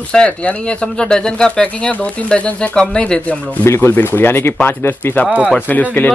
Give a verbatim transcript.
Set, यानी ये समझो डजन का पैकिंग है, दो तीन डजन से कम नहीं देते हम लोग। बिल्कुल बिल्कुल, यानी कि पाँच दस पीस आपको पर्सनली उसके लिए